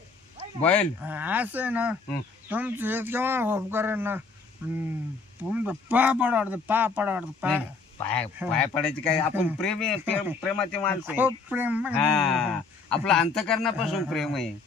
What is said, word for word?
बैल ऐसे ना तुम चीज क्यों होप करे ना तुम तो पाय पडाडते पाय पडाडते पाय पाय पाय पडायची काय आपण प्रेम आहे प्रेमाचे माणसं खूप प्रेम हा आपलं अंतकरणापासून प्रेम आहे